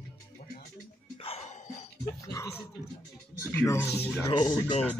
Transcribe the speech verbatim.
What happened? No, no, no.